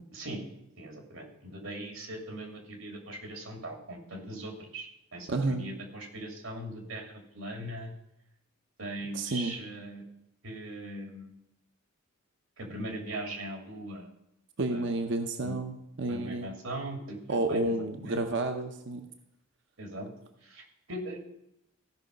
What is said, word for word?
Sim, sim, exatamente. Ainda daí ser também uma teoria da conspiração tal, como tantas outras. Tens a Aham, teoria da conspiração de terra plana, tens sim, eh, que, que a primeira viagem à Lua foi uma eh, invenção foi uma aí, invenção, que foi ou, feita ou um exatamente. gravado, assim. Exato.